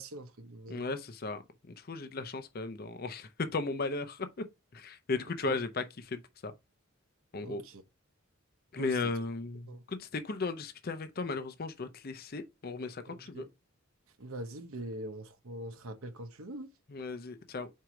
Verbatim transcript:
facile, entre guillemets. Ouais, c'est ça. Du coup, j'ai de la chance quand même dans, dans mon malheur. Mais du coup, tu vois, j'ai pas kiffé pour ça, en gros. Ok. Non, Mais c'était trop euh, bien. écoute, c'était cool d'en discuter avec toi. Malheureusement, je dois te laisser. On remet ça quand tu Ok. veux. Vas-y, ben, on se, on se rappelle quand tu veux. Hein. Vas-y, ciao.